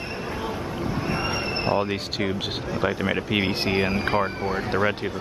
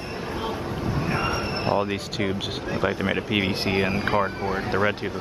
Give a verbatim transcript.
All these tubes look like they're made of P V C and cardboard. The red tube